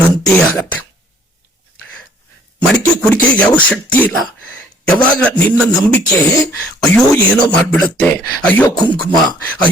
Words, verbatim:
ಅಂತೆ ಆಗತ್ತೆ. ಮಡಿಕೆ ಕುಡಿಕೆ ಯಾವ ಶಕ್ತಿ ಇಲ್ಲ. ಯಾವಾಗ ನಿನ್ನ ನಂಬಿಕೆ ಅಯ್ಯೋ ಏನೋ ಮಾಡ್ಬಿಡತ್ತೆ, ಅಯ್ಯೋ ಕುಂಕುಮ,